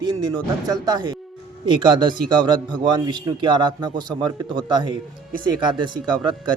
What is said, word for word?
तीन दिनों तक चलता है। एकादशी का व्रत भगवान विष्णु की आराधना को समर्पित होता है। इस एकादशी का व्रत कर